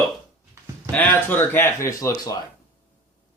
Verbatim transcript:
That's what our catfish looks like.